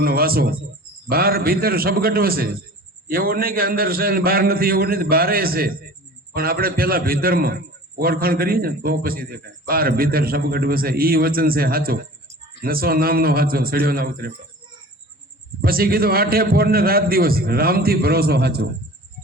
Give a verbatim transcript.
વાસો બહાર ભીતર સબગટ વસે એવું નહીં કે અંદર છે ને બહાર નથી એવું નથી, બહારે છે પણ આપણે પેલા ભીતરમાં ઓળખાણ કરીએ ને તો પછી દેખાય. બહાર ભીતર સબગટ વસે ઈ વચન છે સાચો, નસો નામનો સાચો સડ્યો ના ઉતરે. પછી કીધું આઠે પોર ને રાત દિવસ રામથી ભરોસો સાચો.